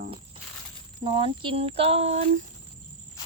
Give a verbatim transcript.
นอนกินก่อน